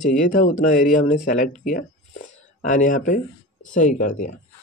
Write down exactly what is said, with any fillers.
चाहिए था उतना एरिया हमने सेलेक्ट किया एंड यहाँ पे सही कर दिया।